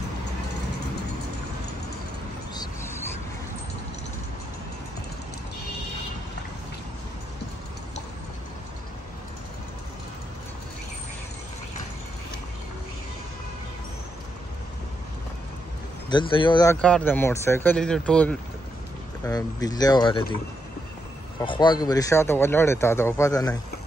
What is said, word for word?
دلته یو دا کار د موټرسایکل دي ټول بیلې واره دي په خوا کې بلې شاته ولاړې تا ته پته نه